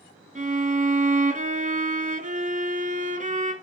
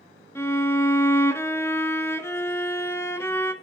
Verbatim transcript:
(no speech)